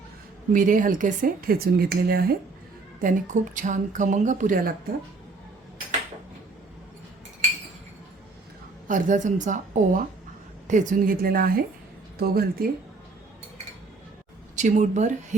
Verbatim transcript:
मिरे हलकेसे ठेचून घेतलेले आहेत, त्याने खूप छान खमंग पुऱ्या लागतात. अर्धा चमचा ओवा ठेचून घेतलेला आहे तो घालते. चिमूटभर